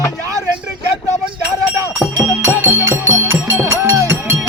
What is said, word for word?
யார் என்று கேட்டவன் யாரடா